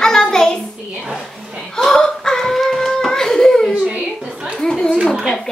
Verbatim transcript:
I love these. See it? Okay. Can I show you this one?